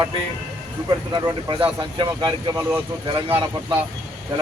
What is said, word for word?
party చూపెడుతున్నటువంటి ప్రజా సంక్షేమ కార్యక్రమాలు కావచ్చు, తెలంగాణ పట్ల